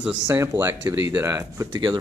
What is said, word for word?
This is a sample activity that I put together